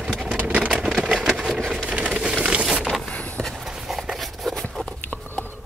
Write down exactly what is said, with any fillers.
(no speech)